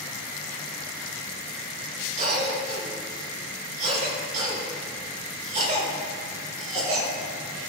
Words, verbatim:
(no speech)